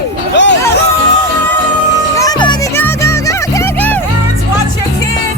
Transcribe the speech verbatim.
Go, go, go, go, go, go. Watch your kids.